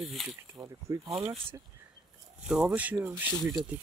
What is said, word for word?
ভিডিওটি তোমাদের খুবই ভালো লাগছে তো অবশ্যই অবশ্যই ভিডিওটি